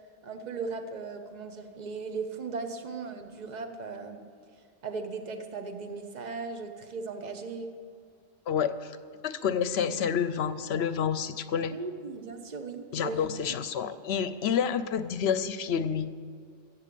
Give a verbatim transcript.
un peu le rap, euh, comment dire, les, les fondations euh, du rap euh, avec des textes, avec des messages très engagés. Ouais. Toi, tu connais Saint- Saint-Levant, Saint-Levant aussi, tu connais? Oui, bien sûr, oui. J'adore ses chansons. Il, il est un peu diversifié, lui.